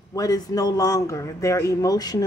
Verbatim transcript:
what is no longer their emotional